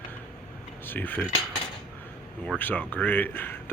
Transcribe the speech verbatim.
see if it, it works out great.